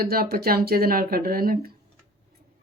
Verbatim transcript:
ਜਦੋਂ ਆਪਾਂ ਚਮਚੇ ਦੇ ਨਾਲ ਕੱਢ ਰਹੇ ਨਾ